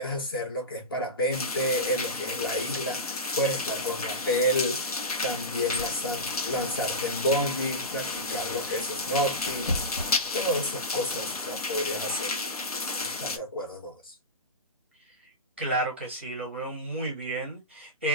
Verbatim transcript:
hacer lo que es parapente en lo que es la isla, puedes estar con rappel, también lanzar, lanzarte en bungee, practicar lo que es snorkeling, todas esas cosas las podrías hacer. ¿Estás de acuerdo con eso? Claro que sí, lo veo muy bien. Eh,